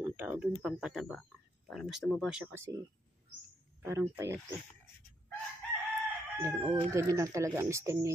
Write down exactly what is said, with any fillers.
ang tawag dun, pampataba. Para mas tumaba siya kasi parang payat eh. Then, oh, ganyan lang talaga ang stem niya.